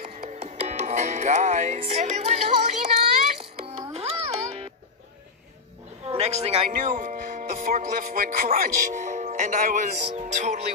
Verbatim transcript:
Um, guys. Everyone holding on? Uh-huh. Next thing I knew, the forklift went crunch, and I was totally